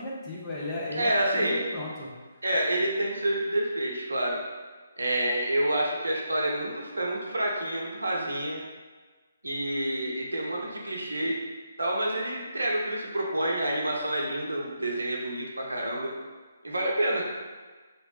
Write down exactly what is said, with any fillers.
criativo, ele é, ele é É, aquilo e assim, pronto. é, ele tem seus defeitos, claro. É, eu acho que a história é muito, é muito fraquinha, muito rasinha, e, e tem um monte de clichê e tal, mas ele entrega o que ele se propõe, a animação é linda, o desenho é bonito pra caramba, e vale a pena.